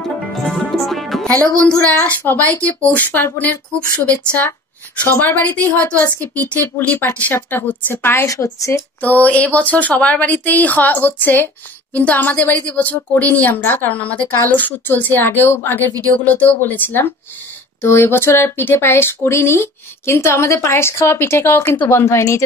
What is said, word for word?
Hello বন্ধুরা, সবাইকে পৌষ পার্বণের খুব শুভেচ্ছা। সবার বাড়িতেই হয়তো আজকে পিঠে পুলি পাটিসাপটা হচ্ছে, পায়েস হচ্ছে। তো এই বছর সবার বাড়িতেই হচ্ছে, কিন্তু আমাদের বাড়িতে এবছর করিনি আমরা, কারণ আমাদের কালো সুদ চলছে। আগেও আগের ভিডিওগুলোতেও বলেছিলাম। তো এবছর আর পিঠে পায়েস করিনি, কিন্তু আমাদের পায়েস খাওয়া পিঠে খাওয়া কিন্তু বন্ধ হয়নি।